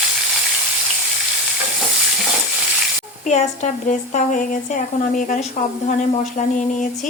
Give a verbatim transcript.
পেঁয়াজটা ব্রেস্তা হয়ে গেছে। এখন আমি এখানে সব ধরনের মশলা নিয়ে নিয়েছি।